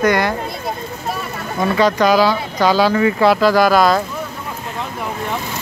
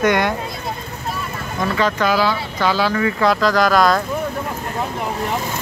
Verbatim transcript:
हैं उनका चारा चालान भी काटा जा रहा है।